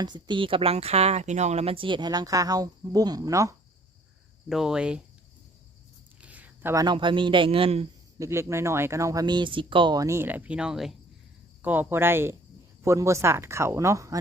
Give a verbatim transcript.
มันสิตีกับหลังคาพี่น้องแล้วมันจะเห็นให้หลังคาเฮาบุ่มเนาะโดยถ้าว่าน้องพามีได้เงินเล็กๆน้อยๆก็น้องพามีสิก่อนี่แหละพี่น้องเอ้ยก่อพอได้ฝนบ่สาดเขาเนาะ